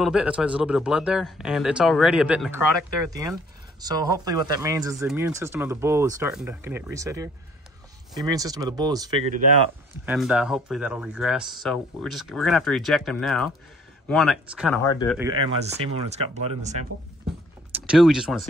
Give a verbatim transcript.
little bit. That's why there's a little bit of blood there. And it's already a bit necrotic there at the end. So hopefully what that means is the immune system of the bull is starting to, can you hit reset here? The immune system of the bull has figured it out, and uh, hopefully that'll regress. So we're just, we're gonna have to reject him now. One, it's kind of hard to analyze the semen when it's got blood in the sample. Two, we just want to see